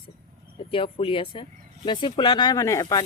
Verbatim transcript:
এতিয়াও ফুলি আছে, বেছি ফুলা নাই মানে এপাহ